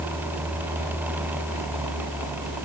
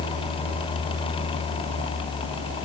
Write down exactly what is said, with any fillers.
(no speech)